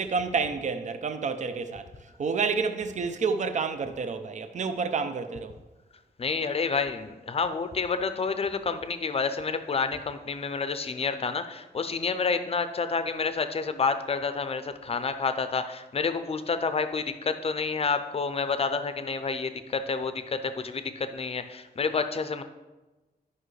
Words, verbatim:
कम time के अंदर, कम torture के साथ होगा, लेकिन अपनी स्किल्स के ऊपर काम करते रहो भाई, अपने ऊपर काम करते रहो। नहीं अरे भाई हाँ वो ठीक, बट थोड़ी थोड़ी तो कंपनी की वजह से, मेरे पुराने कंपनी में मेरा जो सीनियर था ना, वो सीनियर मेरा इतना अच्छा था कि मेरे से अच्छे से बात करता था, मेरे साथ खाना खाता था, मेरे को पूछता था भाई कोई दिक्कत तो नहीं है आपको, मैं बताता था कि नहीं भाई ये दिक्कत है वो दिक्कत है, कुछ भी दिक्कत नहीं है, मेरे को अच्छे से